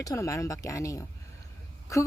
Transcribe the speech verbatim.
팔천 원 만 원밖에 안 해요.